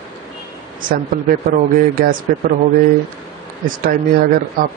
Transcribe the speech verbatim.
Sample paper हो गए, gas paper हो गए। इस टाइम में अगर आप